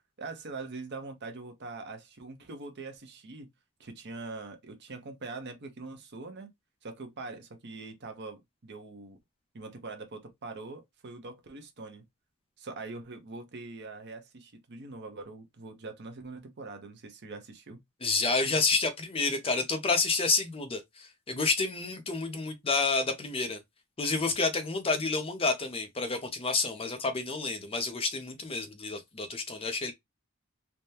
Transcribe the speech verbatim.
Ah, sei lá, às vezes dá vontade de eu voltar a assistir. Um que eu voltei a assistir, que eu tinha, eu tinha acompanhado na época que lançou, né? Só que eu parei, só que aí tava, deu de uma temporada pra outra parou, foi o doutor Stone. Só, aí eu re- voltei a reassistir tudo de novo. Agora eu vou, já tô na segunda temporada. Eu não sei se você já assistiu. Já, eu já assisti a primeira, cara. Eu tô pra assistir a segunda. Eu gostei muito, muito, muito da, da primeira. Inclusive, eu fiquei até com vontade de ler o mangá também, para ver a continuação, mas eu acabei não lendo. Mas eu gostei muito mesmo de doutor Stone. Eu achei.